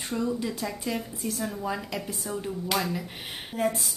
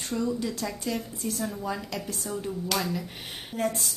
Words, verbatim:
True Detective Season one Episode one. Let's